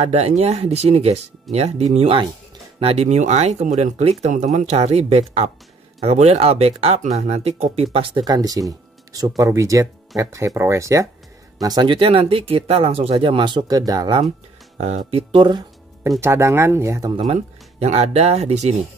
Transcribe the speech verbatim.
adanya di sini guys ya, di M I U I. Nah di M I U I kemudian klik teman-teman cari backup. Nah, kemudian al backup, nah nanti copy pastekan di sini super widget Pet HyperOS ya. Nah selanjutnya nanti kita langsung saja masuk ke dalam uh, fitur pencadangan ya teman-teman yang ada di sini.